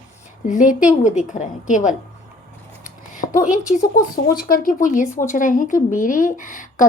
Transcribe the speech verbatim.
लेते हुए दिख रहे हैं केवल। तो इन चीज़ों को सोच करके वो ये सोच रहे हैं कि मेरे